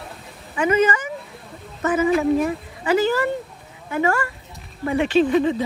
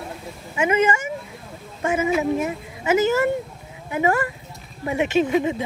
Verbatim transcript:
Ano yun? Parang alam niya. Ano yun? Ano? Malaking ano daw.